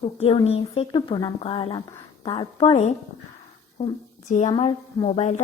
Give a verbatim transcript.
ওকেও নিয়ে এসে একটু প্রণাম করালাম। তারপরে যে আমার মোবাইলটা